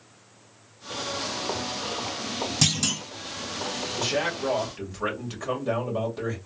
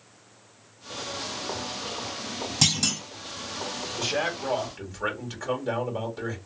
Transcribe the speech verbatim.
The shack rocked and threatened to come down about their head.